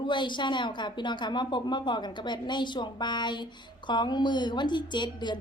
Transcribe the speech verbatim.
ด้วยชาแนลค่ะพี่น้องค่ะมาพบมาพอกันกับแอดในช่วงบ่ายของมือวันที่เจ็ดเดือน